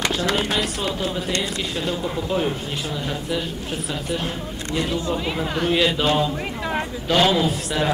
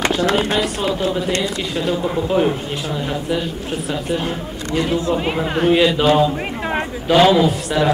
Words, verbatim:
Szanowni Państwo, to betlejemskie światełko pokoju przyniesione harcerzy, przez harcerzy niedługo powędruje do domów staranych.